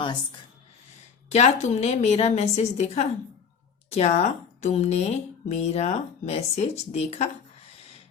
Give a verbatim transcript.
ask. क्या तुमने मेरा मैसेज देखा? क्या तुमने मेरा मैसेज देखा?